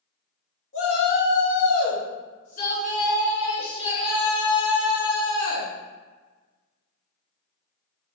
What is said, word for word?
Woo! Sophie Sugar!